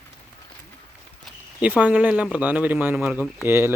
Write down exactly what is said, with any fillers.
ഈ ഭാഗങ്ങളിലെല്ലാം പ്രധാന വരുമാന മാർഗം ഏലം